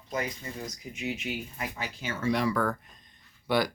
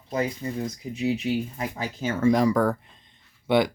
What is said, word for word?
place. Maybe it was Kijiji. I, I can't remember. But